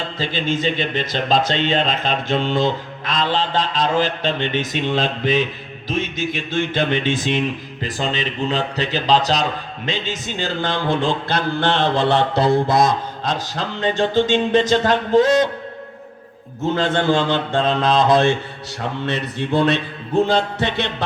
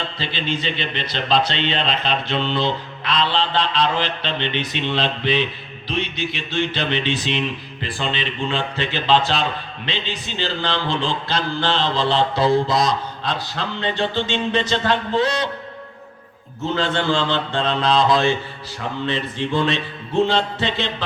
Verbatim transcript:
থেকে নিজেকে বেঁচে বাঁচাইয়া রাখার জন্য আলাদা আরো একটা মেডিসিন লাগবে। দুই দিকে দুইটা মেডিসিন। পেছনের গুনাহ থেকে বাঁচার মেডিসিনের নাম হলো কান্না ওয়ালা তওবা। আর সামনে যতদিন বেঁচে থাকবো গুনাহ যেন আমার দ্বারা না হয়, সামনের জীবনে গুনাহ থেকে